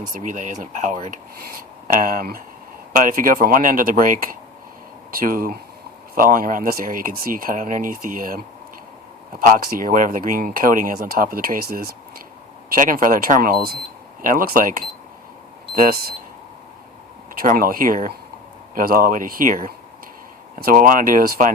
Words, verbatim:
the relay isn't powered. Um, but if you go from one end of the brake to following around this area, you can see kind of underneath the uh, epoxy or whatever the green coating is on top of the traces, checking for other terminals, and it looks like this terminal here goes all the way to here. And so what I want to do is find